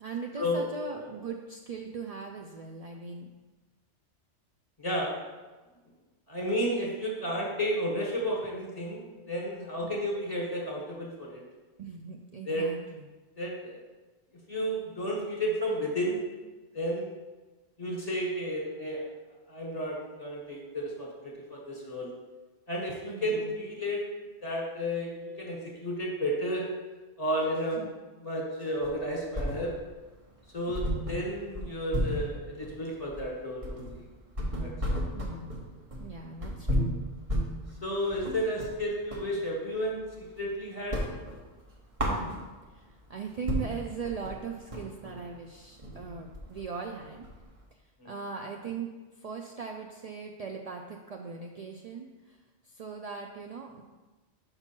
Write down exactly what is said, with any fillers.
And it is such So a good skill to have as well. I mean, yeah, I mean, if you can't take ownership of anything, then how can you be held accountable for it? That exactly. that if you don't feel it from within, then you will say, okay, eh, I'm not gonna take the responsibility for this role. And if you can Hmm. feel it that uh, you can execute it better or in a much uh, organized manner, so then you're uh, eligible for that role only. That's it. Yeah, that's true. So, is there a skill you wish everyone secretly had? I think there's a lot of skills that I wish uh, we all had. Uh, I think first I would say telepathic communication, so that you know